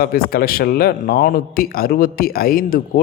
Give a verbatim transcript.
office கலெக்ஷனில் நானூற்றி அறுபத்தி ஐந்து கோடி